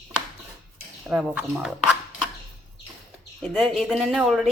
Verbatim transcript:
റവ ഉപ്പുമാവ്. ഇത് ഇതിന് തന്നെ ഓൾറെഡി